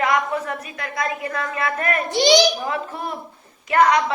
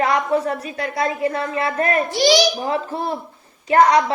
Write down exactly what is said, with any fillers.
आपको सब्जी तरकारी के नाम याद है? जी। बहुत खूब। क्या आप